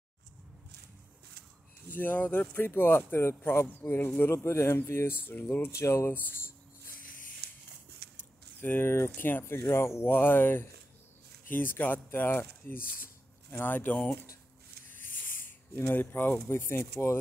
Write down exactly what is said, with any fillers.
Yeah, there are people out there that probably are a little bit envious, they're a little jealous. They can't figure out why he's got that, he's and I don't. You know, they probably think, well,